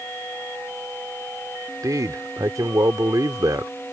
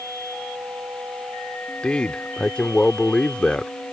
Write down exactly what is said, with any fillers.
Indeed, I can well believe that.